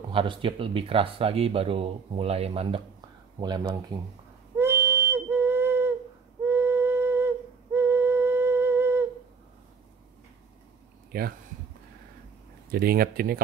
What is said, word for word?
harus tiup lebih keras lagi baru mulai mandek, mulai melengking. Ya, jadi ingat ini